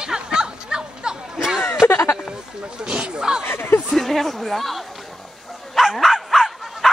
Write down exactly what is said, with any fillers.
Elle s'énerve là.